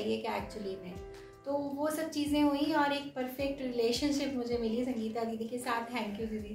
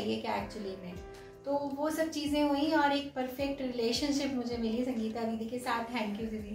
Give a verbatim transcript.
ये क्या एक्चुअली में। तो वो सब चीज़ें हुई और एक परफेक्ट रिलेशनशिप मुझे मिली संगीता दीदी के साथ। थैंक यू दीदी।